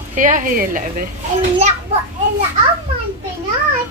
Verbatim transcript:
هي هي اللعبة اللعبة اللي أم البنات